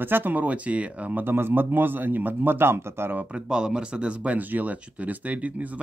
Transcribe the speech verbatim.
У двадцятому році мадам, мадам Татарова придбала Mercedes-Benz джі ел ес чотириста елітний